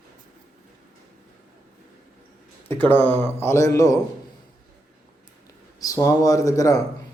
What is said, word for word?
ఇక్కడ ఆలయంలో స్వామివారి దగ్గర